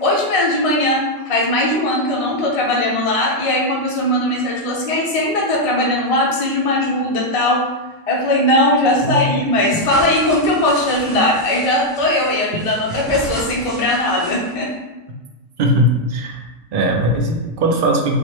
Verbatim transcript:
Hoje mesmo de manhã, faz mais de um ano que eu não estou trabalhando lá, e aí uma pessoa me mandou mensagem e falou assim: "Aí, você ainda está trabalhando lá? Precisa de uma ajuda e tal?" Aí eu falei: "Não, já saí, mas fala aí, como que eu posso te ajudar?" Aí já estou eu aí ajudando outra pessoa sem cobrar nada. É, mas quando faz